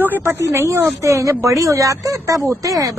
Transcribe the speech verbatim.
के पति नहीं होते हैं, जब बड़ी हो जाते हैं तब होते हैं।